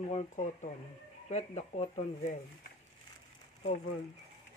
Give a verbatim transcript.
More cotton. Wet the cotton well over